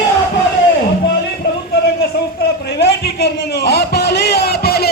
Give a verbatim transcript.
ఆపాలి ఆపాలి ప్రభుత్వ రంగ సంస్థల ప్రైవేటీకరణను ఆపాలి ఆపాలి